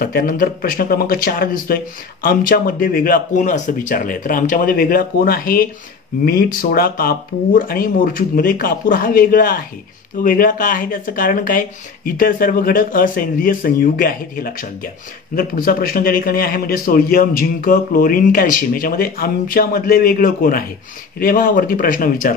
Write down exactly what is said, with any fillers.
तर त्यानंतर प्रश्न क्रमांक चार दिसतोय, आमच्यामध्ये वेगळा कोण असं विचारलंय. तर आमच्यामध्ये वेगळा कोण आहे? मीठ, सोडा, कापूर आणि मोरचूतमध्ये कापूर हा वेगळा आहे. तो वेगळा का आहे त्याचं कारण काय? इतर सर्व घटक असेंद्रिय संयुगे आहेत हे लक्षात घ्या. नंतर पुढचा प्रश्न त्या ठिकाणी आहे म्हणजे सोडियम, झिंक, क्लोरीन, कॅल्शियम याच्यामध्ये आमच्यामधले वेगळं कोण आहे? तेव्हा वरती प्रश्न विचारला